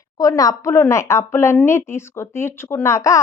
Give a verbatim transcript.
కొన్ని అప్పులున్నాయి. అప్పులన్నీ తీసుకో తీర్చుకున్నాక